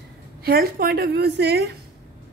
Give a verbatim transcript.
health point of view से